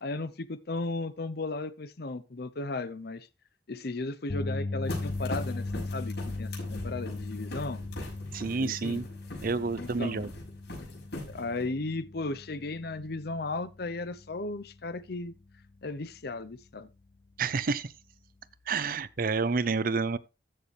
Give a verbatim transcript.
aí eu não fico tão, tão bolado com isso não, com doutor Raiva, mas esses dias eu fui jogar aquelas temporadas, né? Você sabe que tem essa temporada de divisão? Sim, sim, eu então, também jogo. Aí, pô, eu cheguei na divisão alta e era só os caras que é viciado, viciado. É, eu me lembro de uma